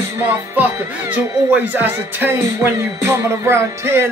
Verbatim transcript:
motherfucker. So always ascertain when you coming around here.